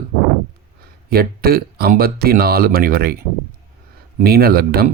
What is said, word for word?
எட்டு ஐம்பத்தி நாலு மணி வரை. மீன லக்னம்